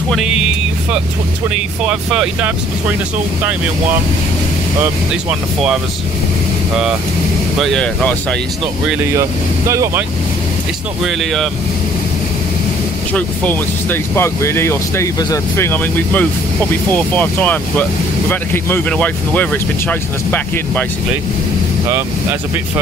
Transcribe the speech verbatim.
twenty, twenty-five, thirty dabs between us all. Damien won. Um, he's won the fivers. Uh, but yeah, like I say, it's not really. Uh, tell you what, mate, it's not really um, true performance of Steve's boat, really, or Steve as a thing. I mean, we've moved probably four or five times, but we've had to keep moving away from the weather. It's been chasing us back in, basically, um, as a bit further.